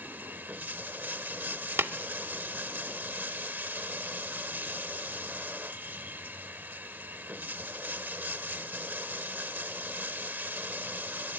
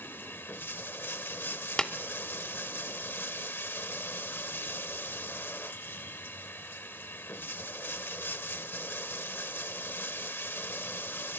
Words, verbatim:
(no speech)